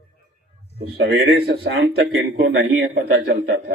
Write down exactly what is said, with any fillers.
तो सवेरे से शाम तक इनको नहीं है पता चलता था।